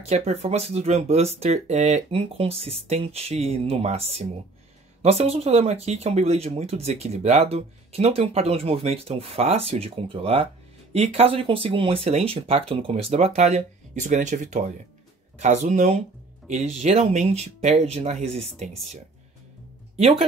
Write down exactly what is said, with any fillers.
que a performance do Drum Buster é inconsistente no máximo. Nós temos um problema aqui que é um Beyblade muito desequilibrado, que não tem um padrão de movimento tão fácil de controlar, e caso ele consiga um excelente impacto no começo da batalha, isso garante a vitória. Caso não, ele geralmente perde na resistência. E eu quero